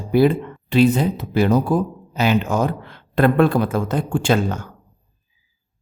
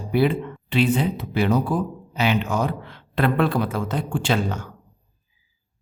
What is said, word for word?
पेड़ ट्रीज है तो पेड़ों को, एंड और ट्रम्पल का मतलब होता है कुचलना।